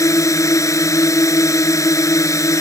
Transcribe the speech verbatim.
(no speech)